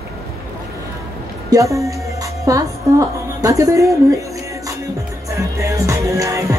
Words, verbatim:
よんばんファーストマクブルーム。